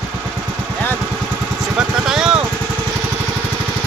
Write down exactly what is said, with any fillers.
Ayan, sibat na tayo.